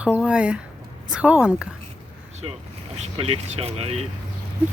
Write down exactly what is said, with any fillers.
Ховає. Схованка. Все, аж полегчало. І